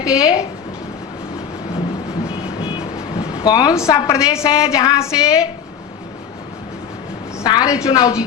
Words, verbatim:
पे कौन सा प्रदेश है जहां से सारे चुनाव जीते